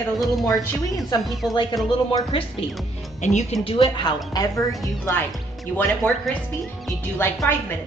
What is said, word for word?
it a little more chewy, and some people like it a little more crispy. And you can do it however you like. You want it more crispy? You do like five minutes.